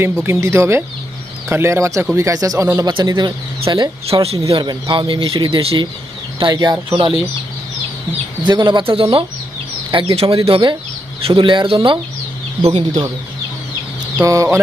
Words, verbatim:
Booking দিতে হবে। কারণ লেয়ার বাচ্চা খুবই কাজ আছে, অন্য অন্য বাচ্চা নিতে চাইলে সরাসরি নিতে পারবেন। ফার্মি, মিশরি, দেশি, টাইগার, সোনালি, যে কোনো বাচ্চার জন্য একদিন সময় দিতে হবে, শুধু লেয়ার জন্য বুকিং দিতে হবে। তো